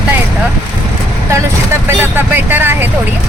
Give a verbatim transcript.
येतं. तनुची तब्येत आता बेटर आहे थोडी.